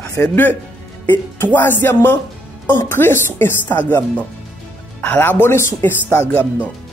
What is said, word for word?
Affaire deux. Et troisièmement, entrer sur Instagram. À l'abonner sur Instagram.